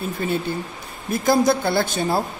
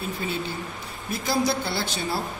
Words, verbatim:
Infinitive becomes the collection of